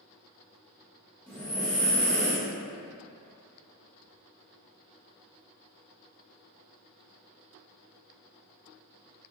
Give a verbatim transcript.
(no speech)